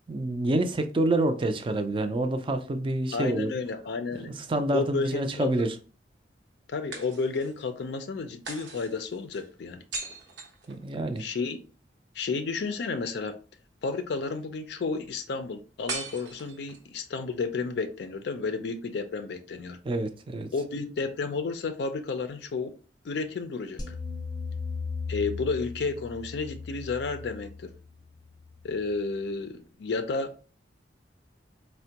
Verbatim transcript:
Yeni sektörler ortaya çıkarabilir. Yani orada farklı bir şey Aynen olur. öyle, aynen öyle. O Standartın dışına bölgenin çıkabilir. kalkın tabii o bölgenin kalkınmasına da ciddi bir faydası olacaktır yani. Yani Şey şeyi düşünsene mesela, fabrikaların bugün çoğu İstanbul. Allah korusun bir İstanbul depremi bekleniyor değil mi? Böyle büyük bir deprem bekleniyor. evet, evet. O büyük deprem olursa fabrikaların çoğu, üretim duracak. E, bu da ülke ekonomisine ciddi bir zarar demektir. E, Ya da